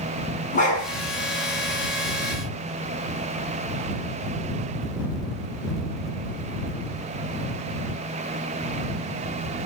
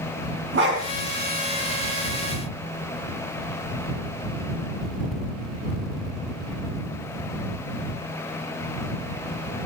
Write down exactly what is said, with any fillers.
(no speech)